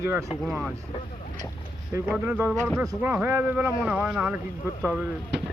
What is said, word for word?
জায়গায় শুকনো আছে, সেই কদিনে দশ বারোটা শুকনো হয়ে যাবে বলে মনে হয়, না হলে কি করতে হবে।